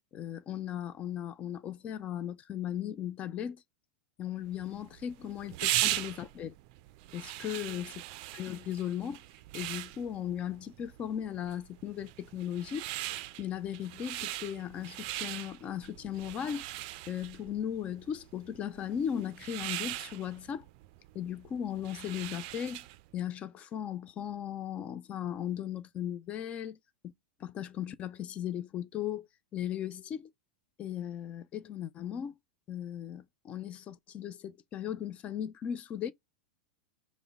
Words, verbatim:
Euh, on a, on a, on a offert à notre mamie une tablette et on lui a montré comment il peut prendre les appels. Est-ce que c'est une période d'isolement? Et du coup, on lui a un petit peu formé à la- cette nouvelle technologie. Mais la vérité, c'était un, un soutien, un soutien moral euh, pour nous euh, tous, pour toute la famille. On a créé un groupe sur WhatsApp et du coup, on lançait des appels et à chaque fois, on prend, enfin, on donne notre nouvelle, on partage, comme tu l'as précisé, les photos, les réussites. Et euh, étonnamment, euh, on est sorti de cette période d'une famille plus soudée